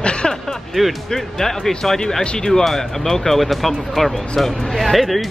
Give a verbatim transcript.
Dude, dude, that, okay, so I do actually do uh, a mocha with a pump of caramel. So, yeah. Hey, there you go.